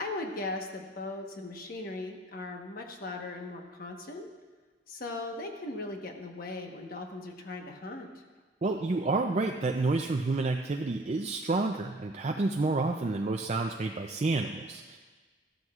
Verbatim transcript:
I would guess that boats and machinery are much louder and more constant, so they can really get in the way when dolphins are trying to hunt. Well, you are right that noise from human activity is stronger and happens more often than most sounds made by sea animals.